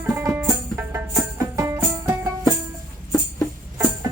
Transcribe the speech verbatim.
(no speech)